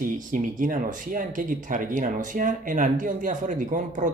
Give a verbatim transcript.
τη χημική νανοσία και κυτταρική νανοσία εναντίον διαφορετικών πρωτεϊνών.